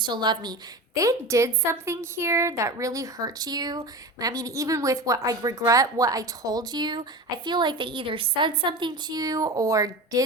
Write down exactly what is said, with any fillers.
still love me. They did something here that really hurt you. I mean, even with what I regret what I told you, I feel like they either said something to you or did